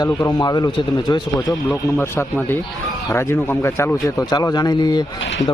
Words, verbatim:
ચાલુ કરવામાં આવેલું છે, તમે જોઈ શકો છો બ્લોક નંબર સાતમાંથી હરાજીનું કામકાજ ચાલુ છે। તો ચાલો જાણી લઈએ